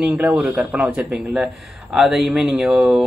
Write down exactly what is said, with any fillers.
நீங்களே ஒரு கற்பனை வச்சுருப்பீங்கள்ல, அதையுமே நீங்கள்